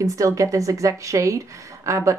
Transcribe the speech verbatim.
can still get this exact shade, uh, but